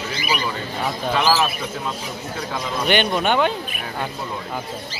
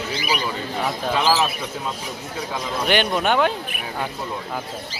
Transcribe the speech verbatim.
Rainbow lorry. আচ্ছা colour আসছে মাত্র বুকের কালার রেইনবো না ভাই? আচ্ছা আচ্ছা